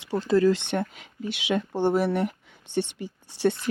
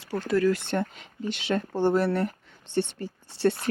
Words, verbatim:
повторюся, більше половини всесвітньої